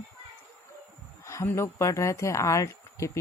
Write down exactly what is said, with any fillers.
हम लोग पढ़ रहे थे आर्ट के